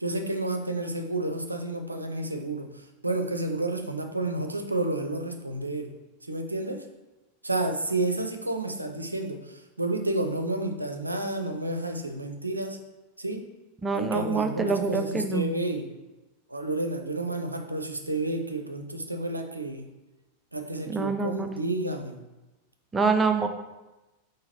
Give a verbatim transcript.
Yo sé que no vas a tener seguro, eso está haciendo pagan en seguro. Bueno, que el seguro responda por nosotros, pero lo debemos responder, ¿sí me entiendes? O sea, si es así como me estás diciendo, vuelvo y te digo, no me omitas nada, no me dejas decir mentiras, ¿sí? No, no, Porque amor, te lo una juro cosa es que usted no. ve, o Lorena, yo no me voy a enojar, pero si usted ve que de pronto usted fue la que, la que se No, no, equivocó, amor. dígame. No, no, amor.